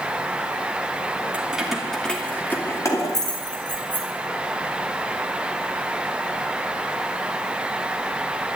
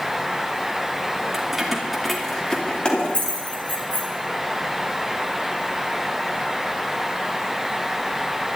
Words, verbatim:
(no speech)